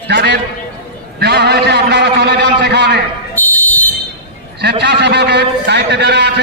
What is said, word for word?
যাদের দেওয়া হয়েছে আপনারা চলে যান সেখানে। স্বেচ্ছাসেবকের দায়িত্বে যারা আছে